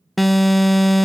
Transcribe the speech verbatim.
(no speech)